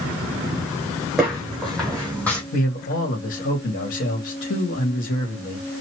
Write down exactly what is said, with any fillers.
We have all of us opened ourselves too unreservedly